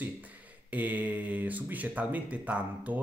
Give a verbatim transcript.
Sì, e subisce talmente tanto